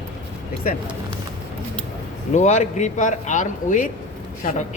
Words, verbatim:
দেখছেন lower gripper arm with শাটক